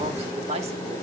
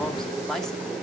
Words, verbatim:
Bicycle